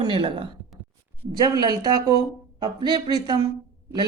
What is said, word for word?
होने लगा। जब ललिता को अपने प्रीतम